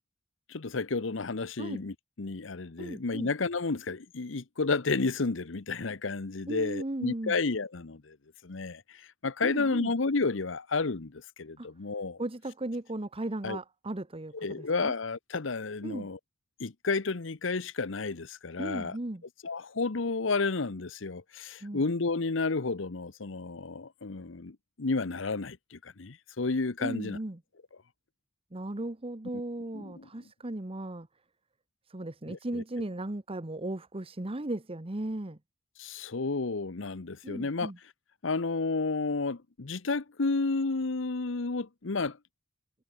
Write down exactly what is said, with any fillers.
ちょっと先ほどの話うん。みにあれで、ま、うんうん。田舎なもんですから、い一戸建てに住んでるみたいな感じうんで、にうんうん。かいやなのでですね、ま、階段のうんうん。上り下りはあるんですけれあ、どもご自宅にこの階段はい。があるということえ、ですか？は、ただ、あうん。の、いっかいとにかいしかないですかうんら、うん。さほどあれなんですよ、うん。運動になるほどのその、うん、にはならないっていうかね、そういうう感じなんんうん。すよ。なるほうん。ど。確かに、まあ、そうですね、いちにちに何回も往復しないですよね。そうなんですよね。ま、うんうん。あの、自宅を、ま